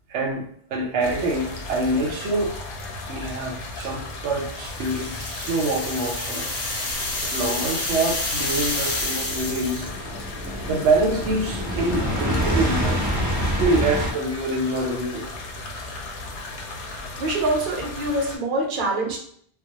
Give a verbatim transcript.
And when acting, I make sure we have some cuts to slow walking motion, normal shots during the scene release. The balance keeps things too less the viewer is not able to. We should also include a small challenge